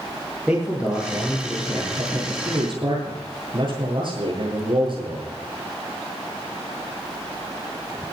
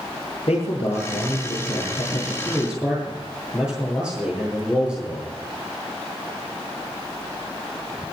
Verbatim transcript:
Faithful dog wanting to get down kept up a furious barking, much more lustily than the wolves did.